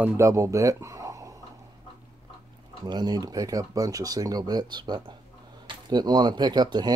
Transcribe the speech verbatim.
one double bit. I need to pick up a bunch of single bits, but didn't want to pick up the hand.